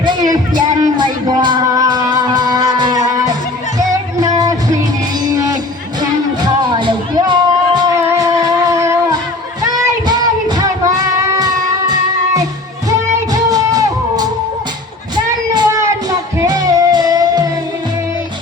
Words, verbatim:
This young my God, there's no finish in college. I don't survive. Try to